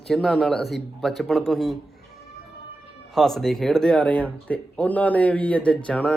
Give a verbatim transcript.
ਜਿਨ੍ਹਾਂ ਨਾਲ ਅਸੀਂ ਬਚਪਨ ਤੋਂ ਹੀ ਹੱਸਦੇ ਖੇਡਦੇ ਆ ਰਹੇ ਹਾਂ, ਤੇ ਉਹਨਾਂ ਨੇ ਵੀ ਅੱਜ ਜਾਣਾ